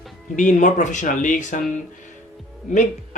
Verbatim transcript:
be in more professional leagues and make